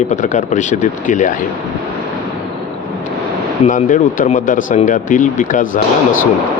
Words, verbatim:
पत्रकार परिषदेत केले आहे। नांदेड उत्तर मतदारसंघातील विकास झाला नसून